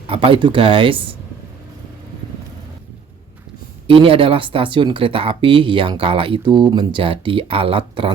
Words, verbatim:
Apa itu, guys? Ini adalah stasiun kereta api yang kala itu menjadi alat transportasi